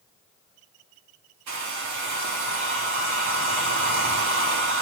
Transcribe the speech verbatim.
(no speech)